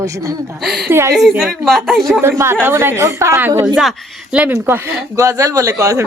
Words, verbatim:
বসে থাকতা তুই আইছিস মাথা তোর মাথা বলে পাগল যা লে মিম ক গজল বলে কথা